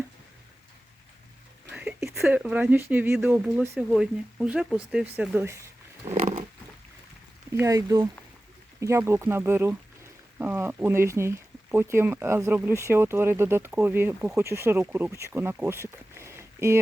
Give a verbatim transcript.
І це вранішнє відео було сьогодні. Уже пустився дощ. Я йду, яблук наберу а, у нижній. Потім а, зроблю ще отвори додаткові, бо хочу широку ручку на кошик.